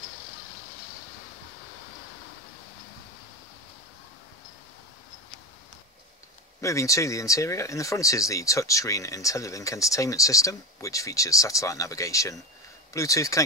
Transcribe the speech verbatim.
Moving to the interior, in the front is the touchscreen IntelliLink entertainment system, which features satellite navigation, Bluetooth connectivity,